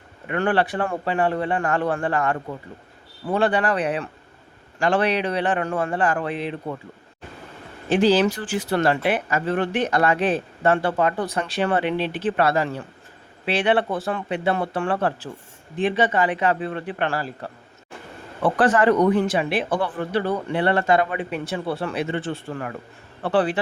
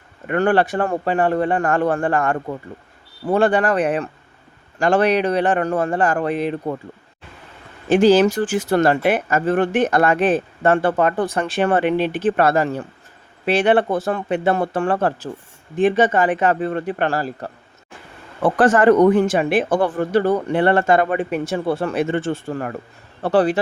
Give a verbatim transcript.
రెండు లక్షల ముప్పై నాలుగు వేల నాలుగు వందల ఆరు కోట్లు. మూలధన వ్యయం నలభై ఏడు వేల రెండు వందల అరవై ఏడు కోట్లు. ఇది ఏం సూచిస్తుందంటే అభివృద్ధి అలాగే దాంతోపాటు సంక్షేమ రెండింటికి ప్రాధాన్యం. పేదల కోసం పెద్ద మొత్తంలో ఖర్చు. దీర్ఘకాలిక అభివృద్ధి ప్రణాళిక. ఒక్కసారి ఊహించండి, ఒక వృద్ధుడు నెలల తరబడి పెన్షన్ కోసం ఎదురు చూస్తున్నాడు. ఒక విత